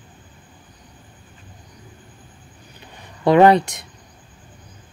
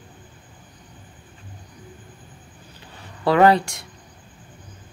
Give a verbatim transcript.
All right.